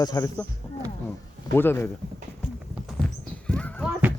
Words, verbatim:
잘했어? 응. 어. 모자 내려.